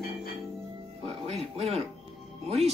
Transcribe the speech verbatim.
Wait, wait, wait a minute. What are you